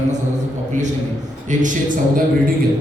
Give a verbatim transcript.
Population एकशे चौदा building आहेत.